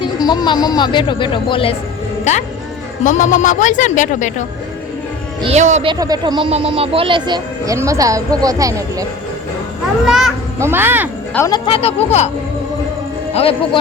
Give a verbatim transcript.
મમ્મા મમ્મા બેઠો બેઠો બોલે છે કા મમ્મા મમ્મા બોલશે ને બેઠો બેઠો એવો બેઠો બેઠો મમ્મા મમ્મા બોલે છે એને મજા આવે ભૂકો થાય ને એટલે મમ્મા મમ્મા આવું નથી થતો ભૂકો હવે ભૂકો